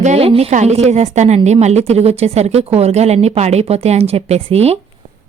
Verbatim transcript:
కూరగాయలన్నీ ఖాళీ చేసేస్తానండి, మళ్ళీ తిరిగి వచ్చేసరికి కూరగాయలన్నీ పాడైపోతాయి అని చెప్పేసి